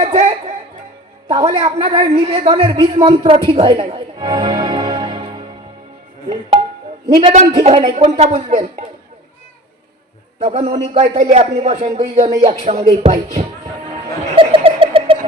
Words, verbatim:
তাহলে আপনাদের নিবেদনের বীজ মন্ত্র ঠিক হয় নাই, নিবেদন ঠিক হয় নাই, কোনটা বুঝবেন? তখন উনি কয় তাইলে আপনি বসেন, দুইজনেই একসঙ্গেই পাই।